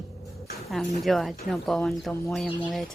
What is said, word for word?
આમ જો આજનો પવન તો મોએ મોએ